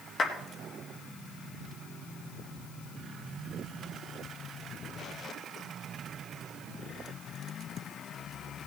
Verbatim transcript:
(no speech)